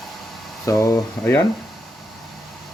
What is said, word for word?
So, ayan.